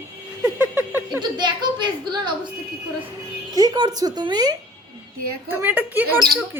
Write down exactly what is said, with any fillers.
একটু দেখো পেজগুলোর অবস্থা কি করেছে। কি করছো তুমি? তুমি এটা কি করছো? কি